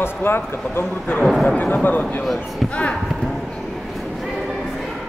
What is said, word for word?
Складка, потом группировка, а ты наоборот делаешь.